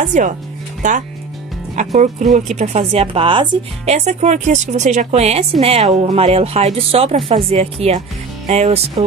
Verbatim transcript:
ó, tá? A cor crua aqui para fazer a base. Essa cor aqui acho que você já conhece, né? O amarelo raio de sol para fazer aqui a, é, os,